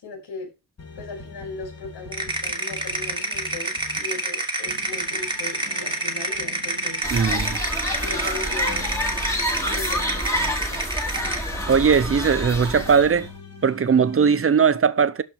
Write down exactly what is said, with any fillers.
sino que pues al final los protagonistas no terminan juntos y eso es muy triste y así la vida. Entonces, mm. Oye, sí, se, se escucha padre, porque como tú dices, no, esta parte